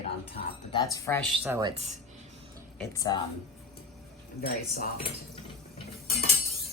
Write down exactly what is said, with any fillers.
on top, but that's fresh, so it's it's um very soft.